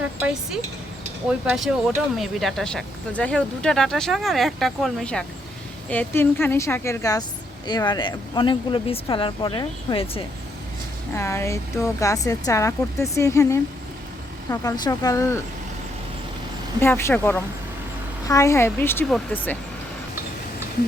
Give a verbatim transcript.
শাক পাইছি, ওই পাশে ওটাও মেবি ডাঁটা শাক। তো যাই হোক দুটা ডাঁটা শাক আর একটা কলমি শাক, এ তিনখানি শাকের গাছ এবার অনেকগুলো বীজ ফেলার পরে হয়েছে। আর এই তো গাছের চারা করতেছি এখানে। সকাল সকাল ভ্যাপসা গরম, হাই হাই বৃষ্টি পড়তেছে।